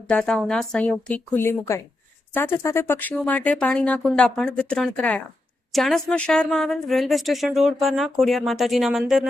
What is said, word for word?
દાતાઓના સહયોગથી ખુલ્લી મુકાઈ. સાથે સાથે પક્ષીઓ માટે પાણીના કુંડા પણ વિતરણ કરાયા. ચાણસ્મા શહેરમાં આવેલ રેલવે સ્ટેશન રોડ પરના ખોડિયાર માતાજીના મંદિરના